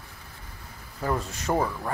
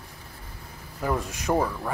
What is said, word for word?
There was a short